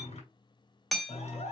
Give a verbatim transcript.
(no speech)